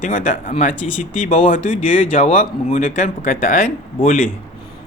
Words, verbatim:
Tengok tak Makcik Siti bawah tu, dia jawab menggunakan perkataan boleh.